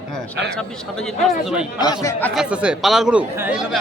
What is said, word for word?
সাড়ে ছাব্বিশ সাতাশ ভাই আস্তে আস্তে পালার গরু